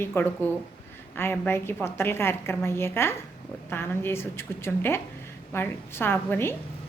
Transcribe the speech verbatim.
ఈ కొడుకు ఆ అబ్బాయికి పొత్తల కార్యక్రమం అయ్యాక స్నానం చేసి వచ్చి కూర్చుంటే వాడు సాగుని